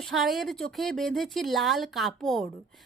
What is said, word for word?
ষাঁড়ের চোখে বেঁধেছি লাল কাপড়।